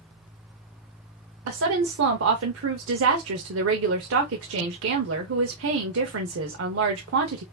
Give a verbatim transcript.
A sudden slump often proves disastrous to the regular stock exchange gambler who is paying differences on large quantity